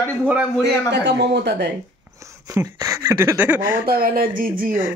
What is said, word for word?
ঘোড়ায় মরিয়া না টাকা মমতা দেয় মমতা ব্যানার্জি জিও